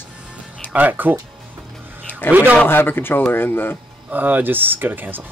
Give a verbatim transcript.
Alright, cool. And we, we don't, don't have a controller in the... Uh, just go to cancel.